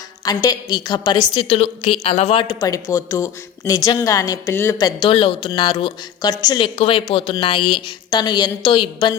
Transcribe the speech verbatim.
అంటే ఇక పరిస్థితులకి అలవాటు పడిపోతూ నిజంగానే పిల్లలు పెద్దోళ్ళు అవుతున్నారు, ఖర్చులు ఎక్కువైపోతున్నాయి, తను ఎంతో ఇబ్బంది